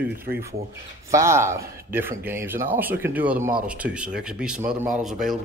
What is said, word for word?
two, three, four, five different games. And I also can do other models too. So there could be some other models available